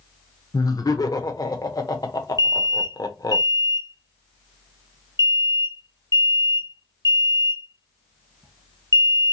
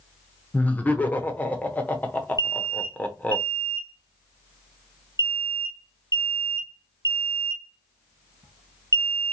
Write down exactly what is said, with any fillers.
(no speech)